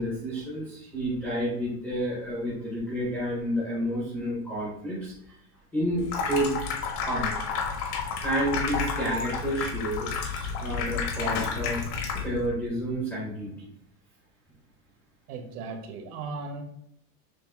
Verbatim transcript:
decisions. He died with uh, with regret and emotional conflicts in his heart, and his character shows uh, the cost of favoritism and duty. Exactly. On